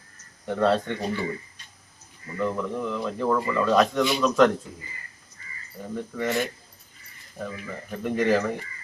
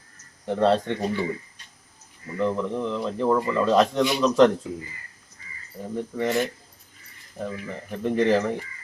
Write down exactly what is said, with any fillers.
എന്നിട്ട് ആശുപത്രി കൊണ്ടുപോയി കൊണ്ടുപോയി പറഞ്ഞു വലിയ കുഴപ്പമില്ല. അവിടെ ആശുപത്രി സംസാരിച്ചു. എന്നിട്ട് നേരെ പിന്നെ ഹെഡ് ഇഞ്ചുറിയാണ്